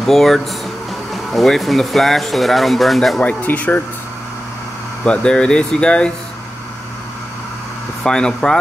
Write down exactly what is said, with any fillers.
boards away from the flash so that I don't burn that white t-shirt. But there it is, you guys, the final product.